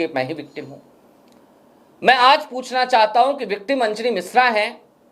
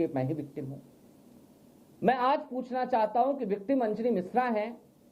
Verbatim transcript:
मैं ही विक्टिम हूं। मैं आज पूछना चाहता हूं कि विक्टिम अंजनी मिश्रा हैं